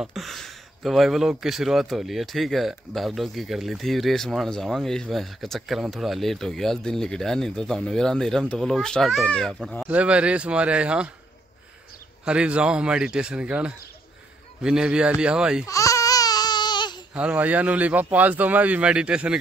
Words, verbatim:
तो भाई व्लॉग की शुरुआत हो ली है, ठीक है। दादो की कर ली थी रेस मान जावांगे, इस भैंस के चक्कर में थोड़ा लेट हो गया, आज दिन लिखड़ा नहीं तो तुम वेरांदे तो व्लॉग स्टार्ट हो लिया अपना। ले भाई रेस मारे आए हाँ, हरी जाओ हम मेडिटेशन कर, विनय भी आ लिया भाई, हर भाई अनुली पापा आज तो मैं भी मेडिटेशन